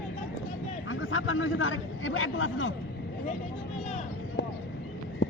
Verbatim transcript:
ছাপ্পান্ন হয়েছে তো আরেক এক গোল আছে তো